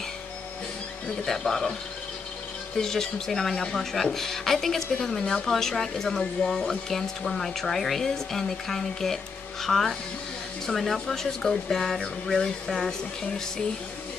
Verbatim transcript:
Look at that bottle. This is just from sitting on my nail polish rack. I think it's because my nail polish rack is on the wall against where my dryer is, and they kind of get hot. So my nail polishes go bad really fast. And can you see?